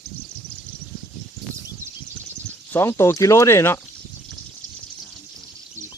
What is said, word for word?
สองตัวกิโลได้เนาะ